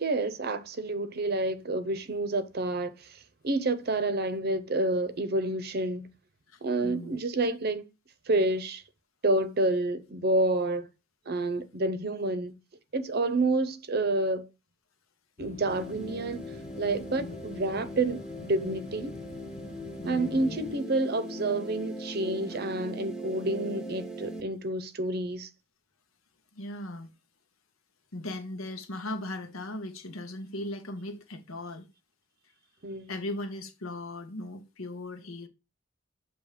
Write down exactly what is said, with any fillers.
Yes, absolutely. Like uh, Vishnu's avatar, each avatar aligned with uh, evolution. Uh, just like like fish, turtle, boar, and then human. It's almost uh, Darwinian, like but wrapped in dignity. And ancient people observing change and encoding it into stories. Yeah. Then there's Mahabharata, which doesn't feel like a myth at all. Mm. Everyone is flawed, no pure hero.